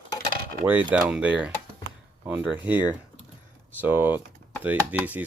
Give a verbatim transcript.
way down there under here. So the, this is